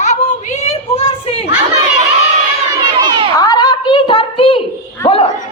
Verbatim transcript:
बाबू वीर कुंवर सिंह, आरा की धरती, बोलो।